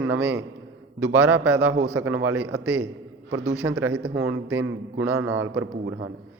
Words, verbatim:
ਨਵੇਂ ਦੁਬਾਰਾ ਪੈਦਾ ਹੋ ਸਕਣ ਵਾਲੇ ਅਤੇ ਪ੍ਰਦੂਸ਼ਣ ਰਹਿਤ ਹੋਣ ਦੇ ਗੁਣਾਂ ਨਾਲ ਭਰਪੂਰ ਹਨ।